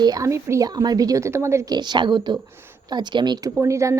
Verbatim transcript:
আমি প্রিয়া, আমার ভিডিওতে তোমাদেরকে স্বাগত। তো আজকে আমি একটু পনির রান্না